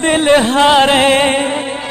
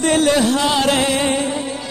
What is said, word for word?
दिल हारे